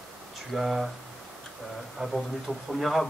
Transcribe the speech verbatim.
Tu as euh, abandonné ton premier amour.